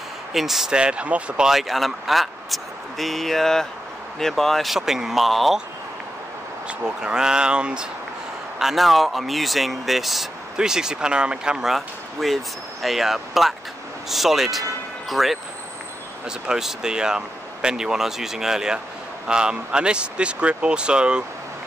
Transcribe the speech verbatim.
Instead, I'm off the bike and I'm at the uh, nearby shopping mall. Just walking around. And now I'm using this three sixty panoramic camera with a uh, black solid grip as opposed to the um, bendy one I was using earlier. Um, and this, this grip also